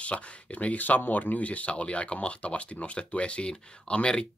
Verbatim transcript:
Esimerkiksi Some More Newsissä oli aika mahtavasti nostettu esiin Amerik-